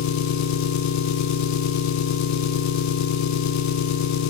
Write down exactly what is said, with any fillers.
(no speech)